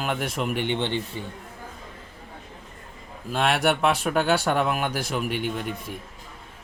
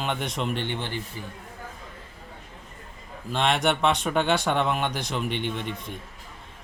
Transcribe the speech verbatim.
Bangladesh home delivery free. নয় হাজার পাঁচশো টাকা সারা বাংলাদেশ হোম ডেলিভারি ফ্রি।